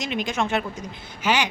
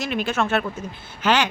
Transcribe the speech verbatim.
দিন রিমিকে সংসার করতে দিন। হ্যাঁ